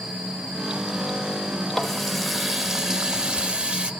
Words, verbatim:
(no speech)